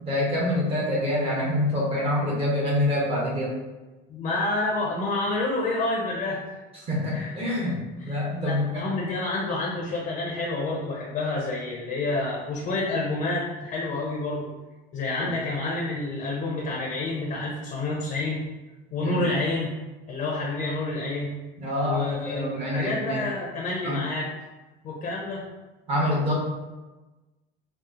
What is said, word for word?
ได้ครับmình ta tại cái là năng thuộc bài nó được cho việc anh ra bảo thì được. ما ب- ما هو عملوا له اي اي بالراب. لا لا طب عمرو دياب عنده عنده شويه اغاني حلوه برضه بحبها، زي اللي هي وشويه البومات حلوه قوي برضه. زي عندك يا معلم الالبوم بتاع راجعين بتاع ألف وتسعمية وتسعين، ونور امم العين اللي هو حبيبي يا نور العين، اه يا نور العين وحاجات جامد جامد. بقى تملي عم- معاك والكلام ده. عمل الضجة.